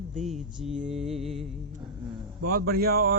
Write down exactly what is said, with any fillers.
दीजिए। बहुत बढ़िया। और